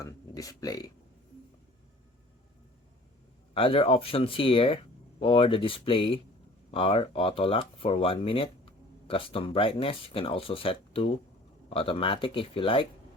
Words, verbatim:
display. Other options here for the display are auto lock for one minute, custom brightness, you can also set to automatic if you like,